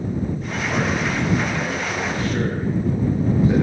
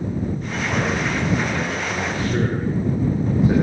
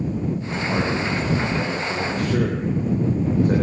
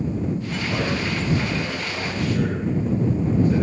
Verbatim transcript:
Sure.